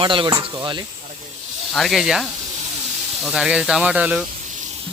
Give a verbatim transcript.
టమాటాలు కొట్టించుకోవాలి. అర కేజీయా? ఒక అర కేజీ టమాటాలు,